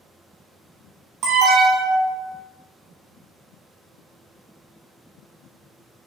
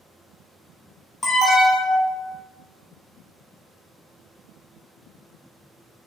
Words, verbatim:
(no speech)